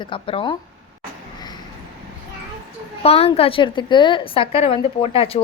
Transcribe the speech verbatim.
அதுக்கப்புறம் பால் காய்ச்சறதுக்கு சர்க்கரை வந்து போட்டாச்சு.